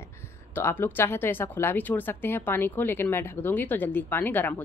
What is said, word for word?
तो आप लोग चाहें तो ऐसा खुला भी छोड़ सकते हैं पानी को, लेकिन मैं ढक दूंगी तो जल्दी पानी गर्म हो